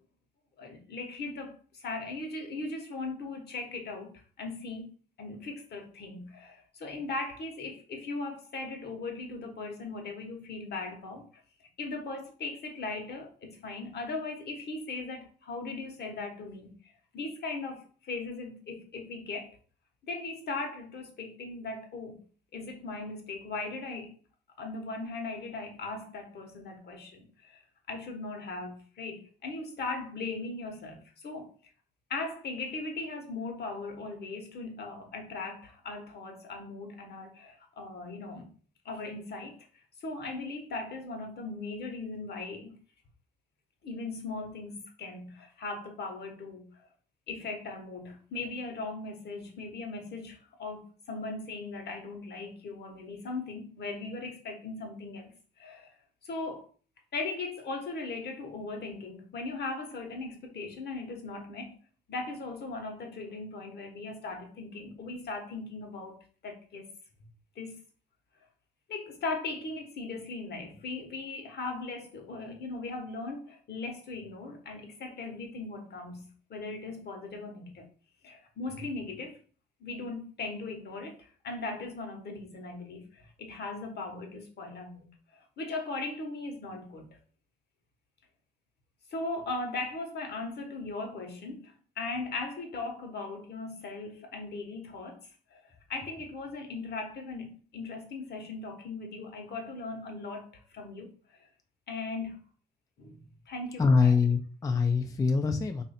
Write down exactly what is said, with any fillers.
uh, like hit the sack, and you just you just want to check it out and see and fix the thing. So in that case, if if you have said it overtly to the person whatever you feel bad about, if the person takes it lighter, it's fine. Otherwise, if he says that how did you say that to me, these kind of phases, if if, if we get, then we start retrospecting that, oh, is it my mistake? Why did I, on the one hand, I did I ask that person that question, I should not have, right? And you start blaming yourself. So, as negativity has more power always to uh, attract our thoughts, our mood, and our, uh, you know, our insights. So, I believe that is one of the major reason why even small things can have the power to affect our mood. Maybe a wrong message, maybe a message of someone saying that I don't like you, or maybe something where we were expecting something else. So I think it's also related to overthinking. When you have a certain expectation and it is not met, that is also one of the triggering point where we are started thinking, we start thinking about that, yes, this, like, start taking it seriously in life. We we have less to, uh, you know we have learned less to ignore and accept everything what comes, whether it is positive or negative. Mostly negative, we don't tend to ignore it, and that is one of the reason I believe it has the power to spoil our mood, which according to me is not good. So uh, that was my answer to your question. And as we talk about, you know self and daily thoughts, I think it was an interactive and interesting session talking with you. I got to learn a lot from you, and thank you for that. I I feel the same.